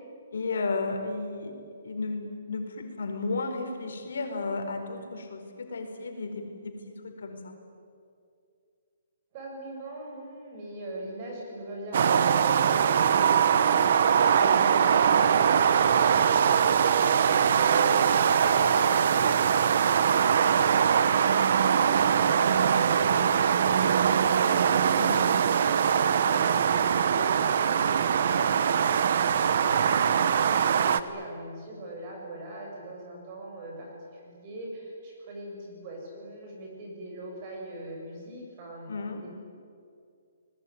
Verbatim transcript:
et heu et et ne ne plus enfin, de moins réfléchir, heu, à d'autres choses. Est-ce que tu as essayé des des des petits trucs comme ça? Pas vraiment, non, mais heu, l'image qui me revient en tête, c'est à me dire, heu: «Là, voilà, tu es dans un temps, heu, particulier». Je prenais une petite boisson, je mettais des lo-fi, heu, music, enfin, Mmh mh. des